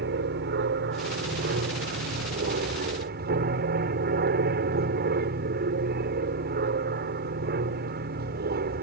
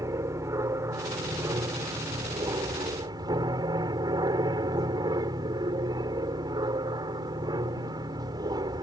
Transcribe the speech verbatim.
(no speech)